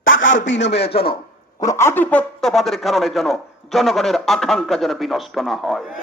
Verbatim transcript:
টাকার বিনিময়ে যেন কোন আধিপত্যবাদের কারণে যেন জনগণের আকাঙ্ক্ষা যেন বিনষ্ট না হয়।